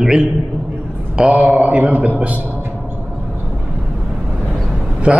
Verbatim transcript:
العلم قائما بالقسط.